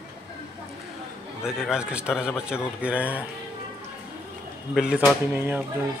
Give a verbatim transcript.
देखिए गाइस किस तरह से बच्चे दूध पी रहे हैं। बिल्ली तो आती नहीं है अब जो